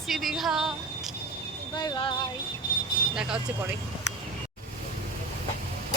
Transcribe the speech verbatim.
Digha, bye bye, দেখা হচ্ছে পরে।